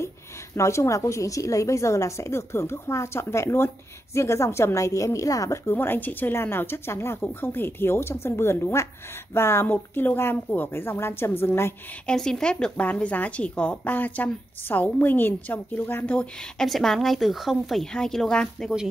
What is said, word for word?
Nói chung là cô chú anh chị lấy bây giờ là sẽ được thưởng thức hoa trọn vẹn luôn. Riêng cái dòng trầm này thì em nghĩ là bất cứ một anh chị chơi lan nào chắc chắn là cũng không thể thiếu trong sân vườn, đúng không ạ? Và một ki lô gam của cái dòng lan trầm rừng này em xin phép được bán với giá chỉ có ba trăm sáu mươi nghìn cho một ki lô gam thôi. Em sẽ bán ngay từ không phẩy hai ki lô gam. Đây cô chú